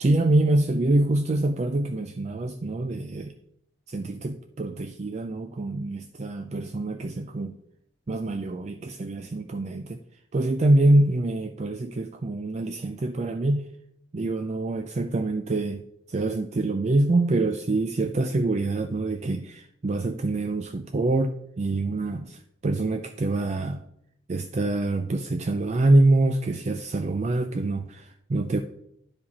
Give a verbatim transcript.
Sí, a mí me ha servido y justo esa parte que mencionabas, ¿no? De sentirte protegida, ¿no? Con esta persona que sea como más mayor y que se vea así imponente. Pues sí, también me parece que es como un aliciente para mí. Digo, no exactamente se va a sentir lo mismo, pero sí cierta seguridad, ¿no? De que vas a tener un support y una persona que te va a estar pues echando ánimos, que si haces algo mal, pues no, no te